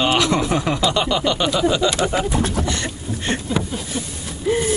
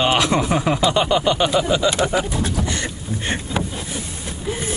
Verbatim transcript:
Oh.